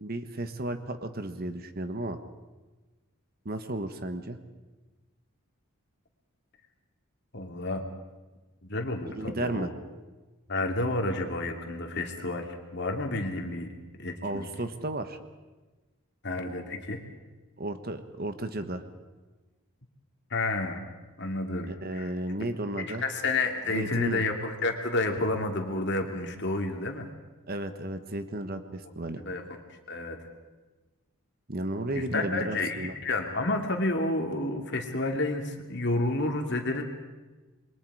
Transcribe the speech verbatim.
Bir festival patlatırız diye düşünüyordum ama nasıl olur sence? Valla güzel olur İyi gider tabii. mi? Nerede var acaba yakında festival? Var mı bildiğin bir etkinlik? Ağustos'ta var. Nerede peki? Orta, Ortaca'da. Ha, anladım. Ee, neydi onun Geçen adı? sene Zeytinli'de Zeytinli. yapılacaktı da yapılamadı. Burada yapılmıştı. O yüzden değil mi? Evet, evet, Zeytin Rock Festivali. Burada yapılmıştı, evet. Yani oraya Güzel, gidilebilir bence aslında. iyi plan. Ama tabii o, o festivalle ins- yoruluruz ederiz.